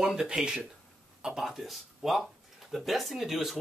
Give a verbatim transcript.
inform the patient about this? Well, the best thing to do is